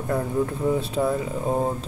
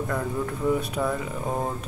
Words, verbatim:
and beautiful style or